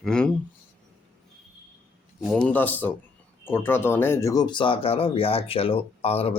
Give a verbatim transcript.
ముందస్తు కుట్రతోనే జుగుప్సాకర వ్యాఖ్యలు. ఆంధ్రప్రదేశ్